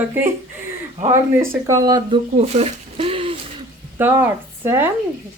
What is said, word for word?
Такий гарний шоколад до кофе. Так, це